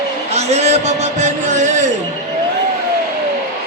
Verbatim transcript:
Aê, Papa Benny, aê!